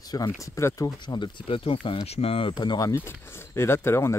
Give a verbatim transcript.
sur un petit plateau, genre de petit plateau, enfin un chemin panoramique. Et là tout à l'heure on a